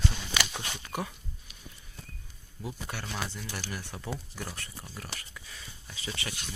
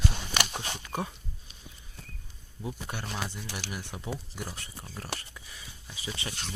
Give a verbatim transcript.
Tylko szybko. Bób, karmazyn, wezmę ze sobą. Groszek, o groszek. A jeszcze trzeci